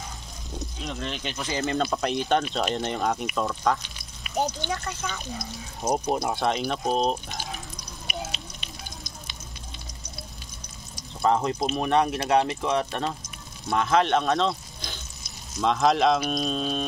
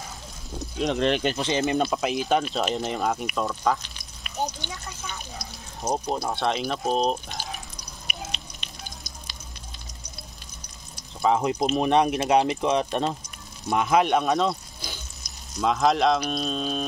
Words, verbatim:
Yun, nagre-request po si M M ng papaitan. So ayan na yung aking torta. Ready na kasaing. Opo, nakasaing na po. So kahoy po muna ang ginagamit ko at ano, mahal ang ano, mahal ang